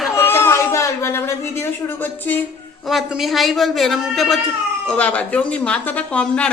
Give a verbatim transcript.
High বল বল, আমরা video শুরু করছি। ও তুমি হাই বলবে, এরম উঠে পড়ছে। ও বাবা জঙ্গি মাথাটা কম না।